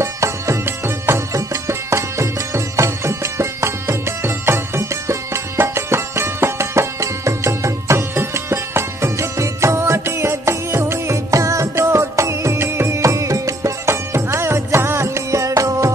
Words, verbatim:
(no speech)